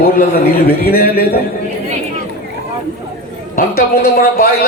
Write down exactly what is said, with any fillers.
ఊర్లలో నీళ్లు పెరిగినాయా లేదా? అంతకుముందు మన బాయిల